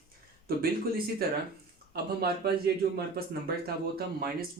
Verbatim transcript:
तो बिल्कुल इसी तरह अब हमारे पास ये जो हमारे पास नंबर था वो था माइनस